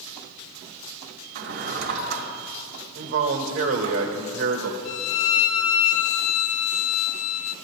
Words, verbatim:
Involuntarily, I compared them.